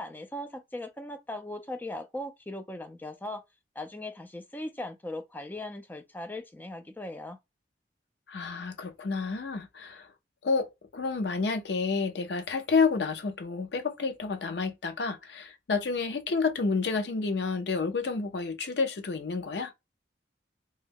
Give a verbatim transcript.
안에서 삭제가 끝났다고 처리하고 기록을 남겨서 나중에 다시 쓰이지 않도록 관리하는 절차를 진행하기도 해요. 아, 그렇구나. 어, 그럼 만약에 내가 탈퇴하고 나서도 백업 데이터가 남아있다가 나중에 해킹 같은 문제가 생기면 내 얼굴 정보가 유출될 수도 있는 거야?